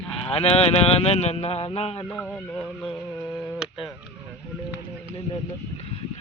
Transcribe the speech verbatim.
na na na na na na na na na na na na